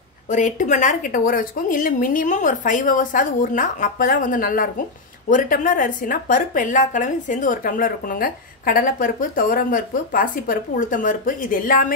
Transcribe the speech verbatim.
ஒரு எட்டு மணி நேரம் கிட்ட ஊற வச்சுக்கோங்க. இல்லை மினிமம் ஒரு ஃபைவ் ஹவர்ஸாவது ஊறினா அப்போ தான் வந்து நல்லாயிருக்கும். ஒரு டம்ளர் அரிசினா பருப்பு எல்லா கலவையும் சேர்ந்து ஒரு டம்ளர் இருக்கணுங்க. கடலை பருப்பு, துவரம் பருப்பு, பாசி பருப்பு, உளுத்தம் பருப்பு இது எல்லாமே